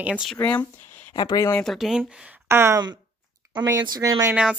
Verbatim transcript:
Instagram at Brayland thirteen. Um, on my Instagram, I announced